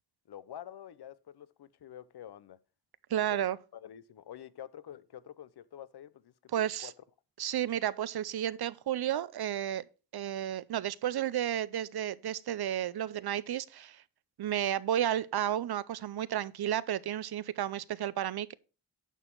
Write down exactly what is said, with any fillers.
lo guardo y ya después lo escucho y veo qué onda. Pero está Claro. padrísimo. Oye, ¿y qué otro, co- qué otro concierto vas a ir? Pues dices que tienes Pues cuatro. sí, mira, pues el siguiente en julio, eh, eh, no, después del de, desde, de este de Love the nineties, me voy al- a una cosa muy tranquila, pero tiene un significado muy especial para mí,